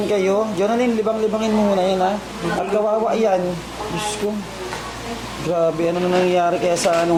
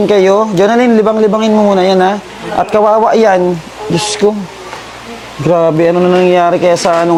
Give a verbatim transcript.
Kayo, Jonalyn, libang-libangin mo muna yan ha. At kawawa yan. Diyos ko. Grabe, ano na nangyayari kaya sa ano